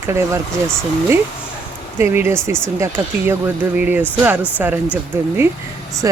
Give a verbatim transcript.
ఇక్కడే వర్క్ చేస్తుంది. ఇదే వీడియోస్ తీస్తుంటే అక్క తీయకూడదు వీడియోస్ అరుస్తారని చెప్తుంది.